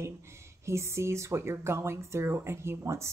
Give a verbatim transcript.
He sees what you're going through, and he wants